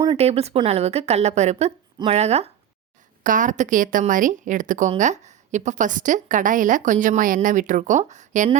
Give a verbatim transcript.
மூணு table spoon அளவுக்கு கடலைப்பருப்பு, மிளகா காரத்துக்கு ஏற்ற மாதிரி எடுத்துக்கோங்க. இப்போ ஃபஸ்ட்டு கடாயில் கொஞ்சமாக எண்ணெய் விட்டுருக்கோம். எண்ணெய்